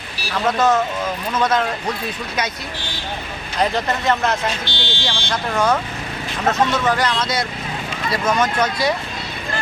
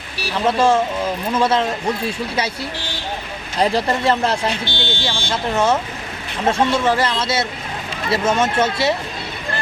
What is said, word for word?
আমরা তো মনোবাদার বলছি স্কুল থেকে আসছি, যথারীতি আমরা সায়েন্স সিটিতে গেছি আমাদের ছাত্রসহ। আমরা সুন্দরভাবে আমাদের যে ভ্রমণ চলছে